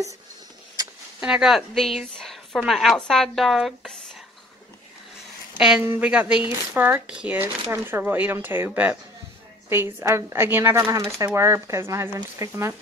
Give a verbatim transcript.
And I got these for my outside dogs. And we got these for our kids. I'm sure we'll eat them too. But these, I, again, I don't know how much they were because my husband just picked them up.